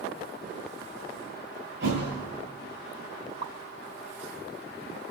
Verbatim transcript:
(no speech)